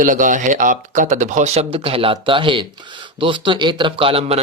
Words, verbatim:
लगा है आपका तद्भव शब्द कहलाता है। दोस्तों एक तरफ कॉलम बना